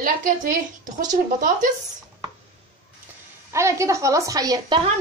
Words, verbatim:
لا كده ايه تخش في البطاطس. انا كده خلاص حيرتها